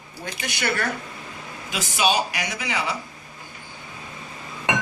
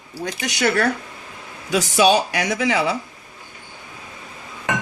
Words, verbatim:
with the sugar, the salt, and the vanilla.